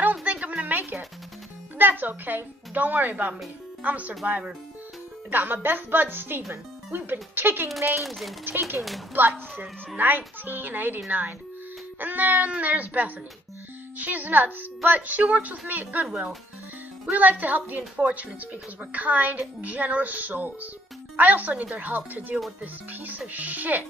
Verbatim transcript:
I don't think I'm gonna make it. But that's okay. Don't worry about me. I'm a survivor. I got my best bud, Steven. We've been kicking names and taking butts since nineteen eighty-nine. And then there's Bethany. She's nuts, but she works with me at Goodwill. We like to help the unfortunates because we're kind, generous souls. I also need their help to deal with this piece of shit